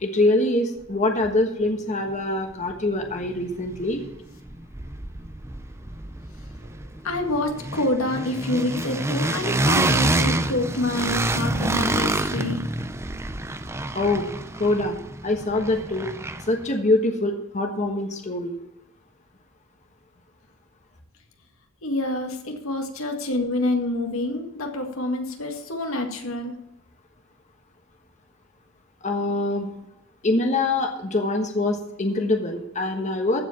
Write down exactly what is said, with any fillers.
It really is. What other films have uh, caught your eye recently? I watched Coda a few weeks ago and it really broke my heart in a nice way. Oh, Coda. I saw that too. Such a beautiful, heartwarming story. Yes, it was just genuine and moving. The performances were so natural. Uh, Imela Jones was incredible, and I was